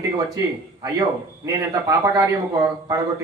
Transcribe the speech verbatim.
ఇంటికి వచ్చి అయ్యో నేనెంత పాపకార్యము పడగొట్టి